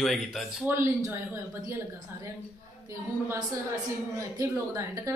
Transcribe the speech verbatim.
Enjoy ਕੀਤਾ ਅੱਜ, full enjoy ਹੋਇਆ, ਵਧੀਆ ਲੱਗਾ ਸਾਰਿਆਂ ਨੂੰ। ਤੇ ਹੁਣ ਬਸ ਅਸੀਂ ਹੁਣ ਇੱਥੇ ਵਲੌਗ ਦਾ ਐਂਡ ਕਰ